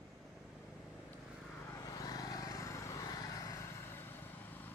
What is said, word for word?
(no speech)